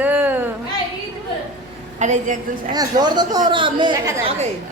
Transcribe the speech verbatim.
আরে যে একদম জোর দাও তো ওরা আমি আগে